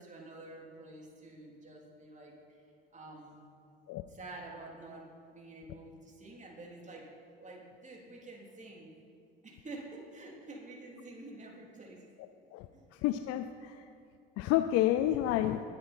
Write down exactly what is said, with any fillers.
to another place to just be like um, sad about not being able to sing, and then it's like like dude, we can sing. Like, we can sing in every place. Yes. Okay, like